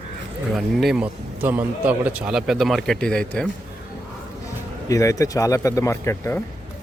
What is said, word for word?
ఇవన్నీ మొత్తం అంతా కూడా చాలా పెద్ద మార్కెట్. ఇదైతే ఇదైతే చాలా పెద్ద మార్కెట్.